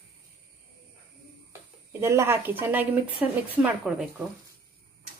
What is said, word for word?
ಇದೆಲ್ಲ ಹಾಕಿ ಚೆನ್ನಾಗಿ mix mix ಮಾಡ್ಕೊಳ್ಬೇಕು.